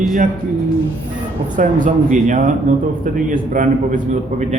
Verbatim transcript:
Jak powstają zamówienia, no to wtedy jest brany, powiedzmy, odpowiednia